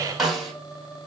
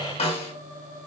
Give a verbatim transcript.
(no speech)